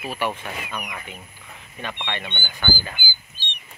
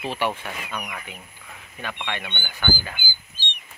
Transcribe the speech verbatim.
two thousand ang ating pinapakain naman na sa nila.